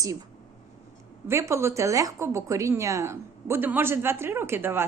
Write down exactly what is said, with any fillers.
Виполоти легко, бо коріння буде, може два-три роки давати.